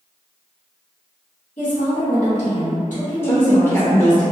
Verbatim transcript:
His father went up to him, took him by the arms and kissed him.